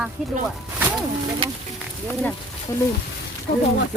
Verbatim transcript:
คิดดูอ่ะเดี๋ยวนะเขาลืมเขาบอกว่า